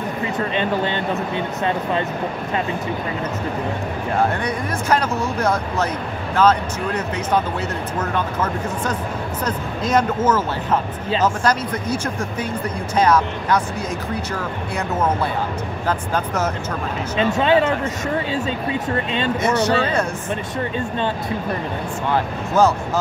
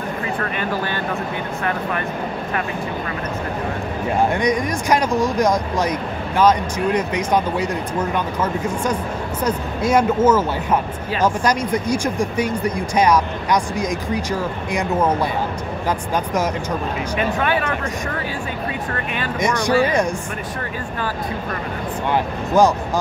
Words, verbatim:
creature and the land doesn't mean it satisfies tapping two permanents to do it. Yeah, and it, it is kind of a little bit like not intuitive based on the way that it's worded on the card, because it says it says and or land. Yes. Uh, but that means that each of the things that you tap has to be a creature and or a land. That's that's the interpretation. And Dryad Arbor sure is a creature and or a land. It sure is. But it sure is not two permanents. All right. Well. Uh,